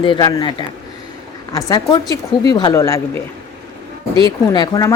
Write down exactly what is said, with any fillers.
রান্নাটা। আশা করছি খুবই ভালো লাগবে। দেখুন এখন আমার